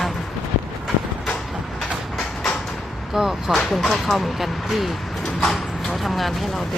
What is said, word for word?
ก็ขอบคุณพวกเขาเหมือนกันที่เขาทำงานให้เรา